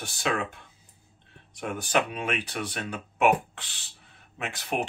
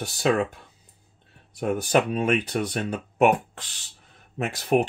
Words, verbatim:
the syrup. So the seven litres in the box makes forty